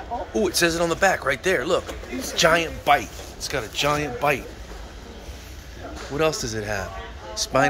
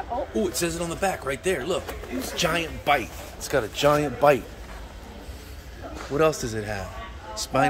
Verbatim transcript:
Oh. Ooh, it says it on the back right there. Look, giant bite. It's got a giant bite. What else does it have? Spine.